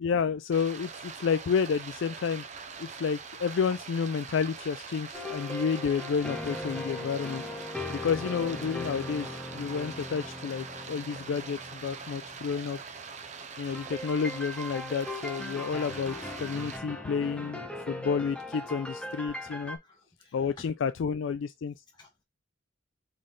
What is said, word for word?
Yeah, so it's it's like weird at the same time. It's like everyone's you know mentality has changed and the way they were growing up also in the environment. Because you know during our days we weren't attached to like all these gadgets that much growing up. You know the technology wasn't like that, so we're all about community, playing football with kids on the streets, you know, or watching cartoon, all these things.